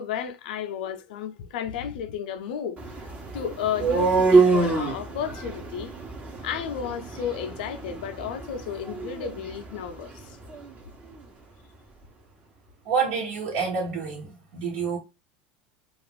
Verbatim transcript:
when I was com- contemplating a move to a different uh, opportunity. I was so excited but also so incredibly nervous. What did you end up doing? Did you